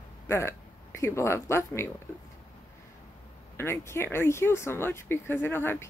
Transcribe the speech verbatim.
that people have left me with. And I can't really heal so much because I don't have